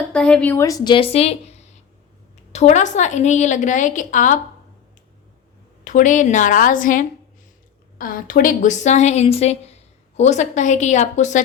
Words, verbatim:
लगता है व्यूअर्स जैसे थोड़ा सा इन्हें ये लग रहा है कि आप थोड़े नाराज़ हैं, थोड़े गुस्सा हैं इनसे। हो सकता है कि ये आपको सच